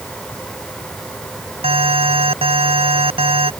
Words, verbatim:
(no speech)